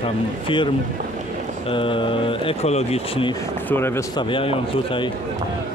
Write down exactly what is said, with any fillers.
Tam firm e, ekologicznych, które wystawiają tutaj